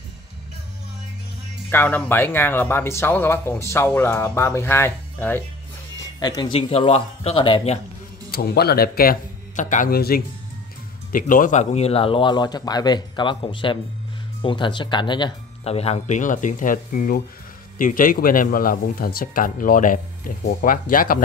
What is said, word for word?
Cao năm mươi bảy, ngang là ba mươi sáu các bác, còn sâu là ba mươi hai. Đấy. Đây, kênh zin theo loa rất là đẹp nha. Thùng rất là đẹp kem, tất cả nguyên zin tuyệt đối, và cũng như là loa loa chắc bãi về. Các bác cùng xem vuông thành sắc cạnh hết nha. Tại vì hàng tuyến là tuyến theo tiêu chí của bên em là vuông thành sắc cạnh, loa đẹp để phục vụ các bác. Giá cầm